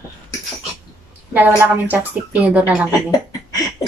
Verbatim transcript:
Dahil wala kaming chopstick, tinidor na lang kami.